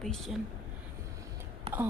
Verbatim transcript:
yan. Oh.